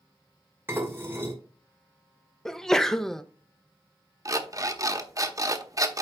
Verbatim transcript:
(no speech)